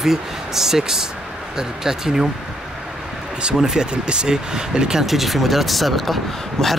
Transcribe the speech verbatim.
في ستة البلاتينيوم يسمونها فئة الاس اي اللي كانت تيجي في الموديلات السابقة. محرك